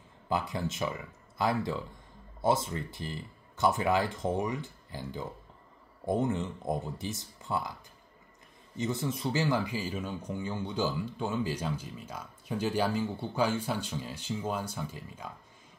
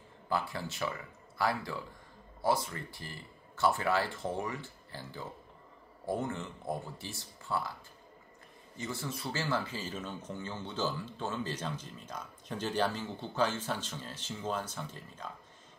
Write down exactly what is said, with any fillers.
Bakhyuncheol. I'm the authority, copyright hold, and the owner of this part. 이것은 수백만 평에 이르는 공용 무덤 또는 매장지입니다. 현재 대한민국 국가유산청에 신고한 상태입니다.